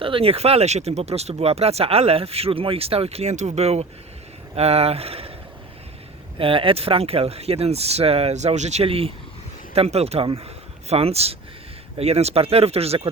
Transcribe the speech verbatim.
to nie chwalę się tym, po prostu była praca, ale wśród moich stałych klientów był e, Ed Frankel, jeden z e, założycieli Templeton Funds, jeden z partnerów, którzy zakładają